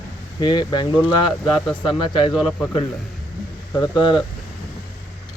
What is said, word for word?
हे बँगलोरला जात असताना चाळीसगावला पकडलं. खरं तर